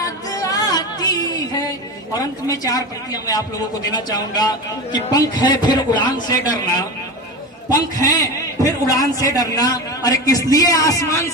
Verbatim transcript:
आती है। और अंत में चार पंक्तियां मैं आप लोगों को देना चाहूंगा कि पंख है फिर उड़ान से डरना, पंख है फिर उड़ान से डरना। अरे किस लिए आसमान